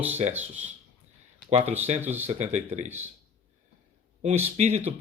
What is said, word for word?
processos. quatrocentos e setenta e três. Um espírito